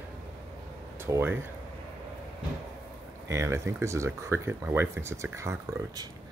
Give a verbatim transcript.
toy. And I think this is a cricket. My wife thinks it's a cockroach.